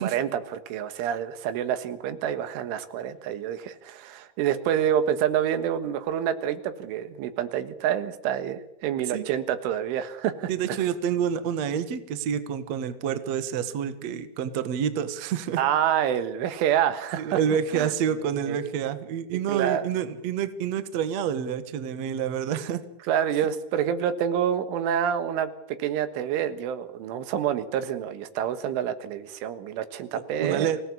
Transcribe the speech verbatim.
cuarenta, porque, o sea, salió las cincuenta y bajan las cuarenta. Y yo dije, y después digo, pensando bien, digo, mejor una treinta, porque mi pantallita está en mil ochenta sí. todavía. Sí, de hecho yo tengo una, una L G que sigue con, con el puerto ese azul que, con tornillitos. Ah, el V G A. Sí, el V G A, sigo con el V G A. Y, y, no, claro. y, no, y, no, y no he extrañado el H D M I, la verdad. Claro, yo, por ejemplo, tengo una, una pequeña T V. Yo no uso monitor, sino yo estaba usando la televisión mil ochenta p. Una L E D.